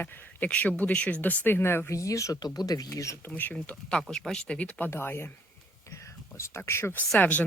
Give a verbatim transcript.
якщо буде щось достигне в їжу, то буде в їжу, тому що він також, бачите, відпадає. Ось так що все вже